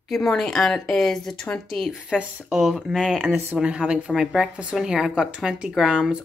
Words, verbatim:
Good morning, and it is the twenty-fifth of May, and this is what I'm having for my breakfast. So in here I've got twenty grams